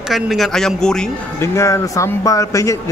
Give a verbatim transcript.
Makan dengan ayam goreng dengan sambal penyet